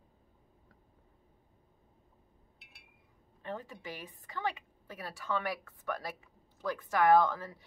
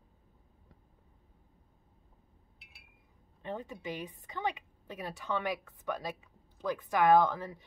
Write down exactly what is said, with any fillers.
I like the base. It's kind of like like an atomic Sputnik like style, and then